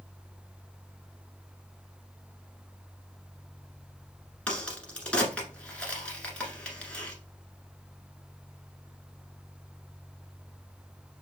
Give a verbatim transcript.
(no speech)